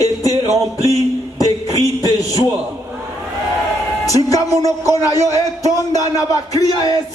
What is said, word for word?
était rempli de cris de joie.